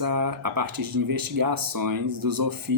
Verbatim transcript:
a partir de investigações dos ofícios